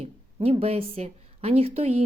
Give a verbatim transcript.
ні Бесі, ані хто інший.